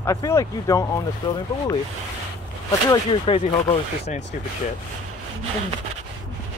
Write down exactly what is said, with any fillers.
I feel like you don't own this building, but we'll leave. I feel like you and Crazy Hobo is just saying stupid shit.